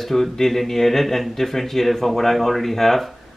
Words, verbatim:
to delineate it and differentiate it from what I already have.